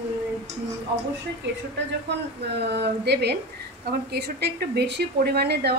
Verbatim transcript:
অবশ্যই কেশরটা যখন দেবেন তখন কেশরটা একটু বেশি পরিমাণে দেওয়া